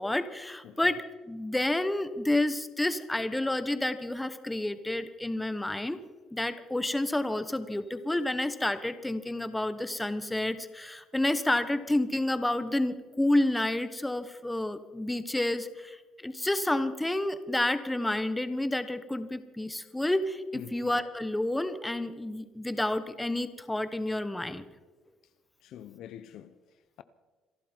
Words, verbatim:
what. But then there's this ideology that you have created in my mind that oceans are also beautiful. When I started thinking about the sunsets, when I started thinking about the n- cool nights of uh, beaches, it's just something that reminded me that it could be peaceful if you are alone and y- without any thought in your mind. True, very true.